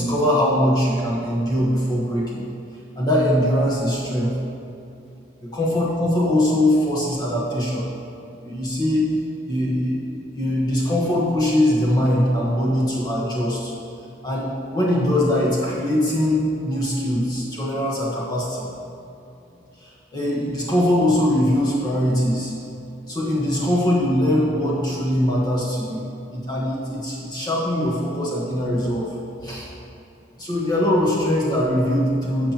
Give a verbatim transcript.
Discover how much you can endure before breaking, and that endurance is strength. The comfort comfort also forces adaptation. You see, you, you, discomfort pushes the mind and body to adjust. And when it does that, it's creating new skills, tolerance, and capacity. And discomfort also reveals priorities. So in discomfort, you learn what truly matters to you. It, and it, it's, it's sharpening your focus and inner resolve. So there are a lot of strengths that are revealed through